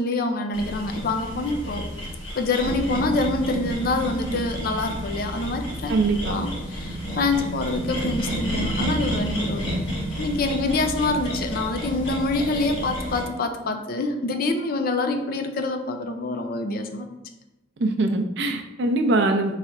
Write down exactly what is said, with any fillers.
சொல்லி அவங்க நினைக்கிறாங்க. இப்போ அங்கே போனால் இப்போ இப்போ ஜெர்மனி போனால் ஜெர்மன் தெரிஞ்சிருந்தால் அது வந்துட்டு நல்லாயிருக்கும் இல்லையா? அந்த மாதிரி கண்டிப்பாக ஃப்ரான்ஸ் போகிறதுக்கு ஃப்ரெண்ட்ஸ் ஆனால் அது இன்னைக்கு எனக்கு வித்தியாசமாக இருந்துச்சு. நான் வந்துட்டு இந்த மொழிகளையே பார்த்து பார்த்து பார்த்து பார்த்து திடீர்னு இவங்க எல்லாரும் இப்படி இருக்கிறத பார்க்குறப்போ ரொம்ப வித்தியாசமாக இருந்துச்சு. கண்டிப்பாக